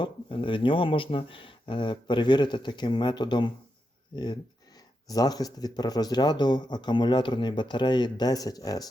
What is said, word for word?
від нього можна перевірити таким методом захист від перерозряду акумуляторної батареї десять ес.